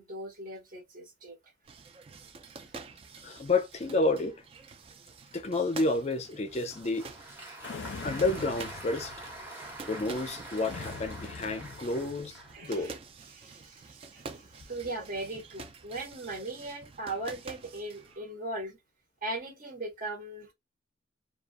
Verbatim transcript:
those labs existed. But think about it, technology always reaches the underground first. Who knows what happened behind closed doors? So yeah, very true. When money and power get in, involved, anything becomes